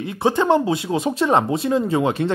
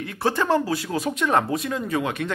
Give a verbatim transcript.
이 겉에만 보시고 속지를 안 보시는 경우가 굉장히